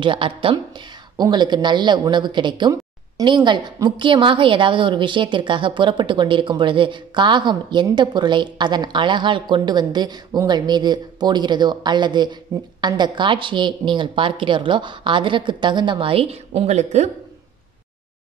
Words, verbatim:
என்று அர்த்தம். உங்களுக்கு நல்ல உணவு கிடைக்கும். நீங்கள் முக்கியமாக ஏதாவது ஒரு விஷயத்திற்காக புறப்பட்டு கொண்டிருக்கும் பொழுது காகம் எந்த பொருளை அதன் அழகால் கொண்டு வந்து உங்கள் மீது போடுகிறதோ அல்லது அந்த காட்சியை நீங்கள் பார்க்கிறீர்களோ அதற்கு தகுந்த மாதிரி உங்களுக்கு